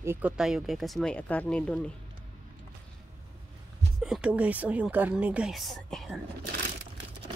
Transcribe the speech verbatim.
ikot tayo guys kasi may karne doon eh. Ito guys, oh yung karne guys. Ayan.